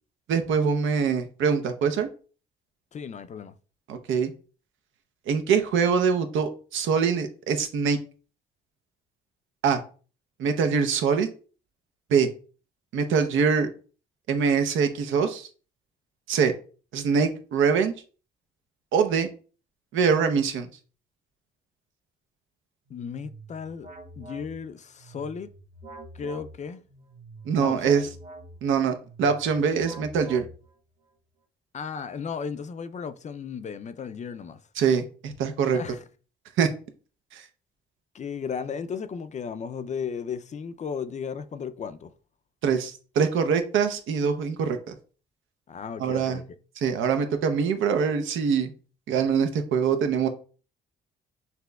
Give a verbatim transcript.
Después vos me preguntas, ¿puede ser? Sí, no hay problema. Ok. ¿En qué juego debutó Solid Snake? A. Metal Gear Solid. B. Metal Gear M S X dos. C. Snake Revenge. O D. V R Missions. Metal Gear Solid, creo que. No, No sé. es. No, no. La opción B es Metal Gear. Ah, no, entonces voy por la opción B, Metal Gear nomás. Sí, estás correcto. Qué grande. Entonces, ¿cómo quedamos? De, de cinco llegué a responder cuánto. Tres. Tres correctas y dos incorrectas. Ah, ok, ok, Ahora, ok. sí, ahora me toca a mí para ver si gano en este juego. Tenemos